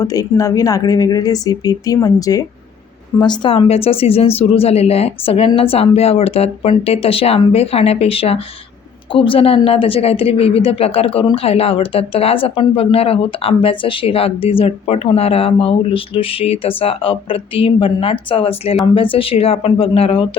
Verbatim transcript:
एक नवीन आगळी वेगळी रेसिपी, ती म्हणजे मस्त आंब्याचा सीझन सुरू झालेला आहे. सगळ्यांनाच आंबे आवडतात, पण ते तसे आंबे खाण्यापेक्षा खूप जणांना त्याचे काहीतरी विविध प्रकार करून खायला आवडतात. तर आज आपण बघणार आहोत आंब्याचा शिरा, अगदी झटपट होणारा, मऊ लुसलुशीत असा अप्रतिम भन्नाट चव असलेला आंब्याचा शिरा आपण बघणार आहोत.